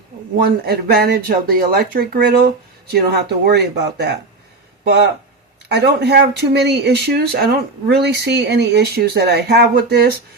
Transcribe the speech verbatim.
one advantage of the electric griddle, so you don't have to worry about that. But I don't have too many issues. I don't really see any issues that I have with this.